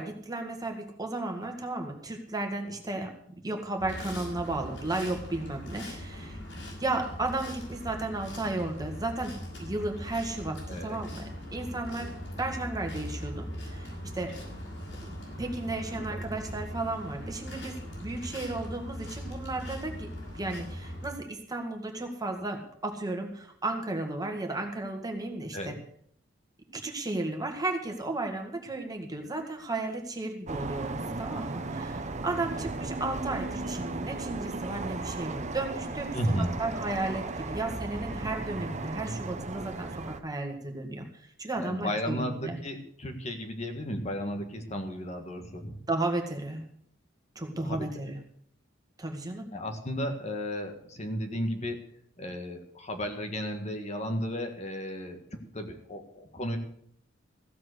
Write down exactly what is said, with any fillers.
Gittiler mesela bir o zamanlar, tamam mı? Türklerden işte yok haber kanalına bağladılar, yok bilmem ne. Ya adam gitmiş zaten altı ay orada. Zaten yılın her Şubat'ta, evet. Tamam mı? İnsanlar, ben Şangay'da yaşıyordum. İşte Pekin'de yaşayan arkadaşlar falan vardı. Şimdi biz büyük şehir olduğumuz için bunlarda da yani nasıl İstanbul'da çok fazla atıyorum Ankaralı var ya da Ankaralı demeyeyim de işte evet. Küçük şehirli var. Herkes o bayramda köyüne gidiyor. Zaten hayalet şehir gibi oluyor orası, tamam mı? Adam çıkmış altı aydır Çin'de. Ne Çincesi var ne bir şey yok. Dönmüş diyor ki sokaklar hayalet gibi. Ya senenin her döneminde, her Şubat'ında zaten sokak hayalete dönüyor. Çünkü adamlar yani bayramlardaki köyünde. Türkiye gibi diyebilir miyiz? Bayramlardaki İstanbul gibi daha doğrusu. Daha beteri. Çok daha Tabii. beteri. Tabii canım. Yani aslında e, senin dediğin gibi e, haberler genelde yalandı ve e, çok da bir o, o konu